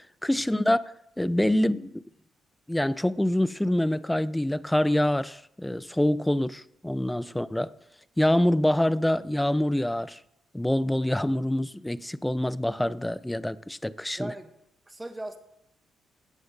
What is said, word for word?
Kışın da e, belli yani çok uzun sürmeme kaydıyla kar yağar, e, soğuk olur ondan sonra. Yağmur baharda yağmur yağar. Bol bol yağmurumuz eksik olmaz baharda ya da işte kışın. Yani kısaca